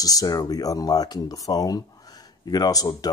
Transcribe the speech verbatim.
necessarily unlocking the phone. You can also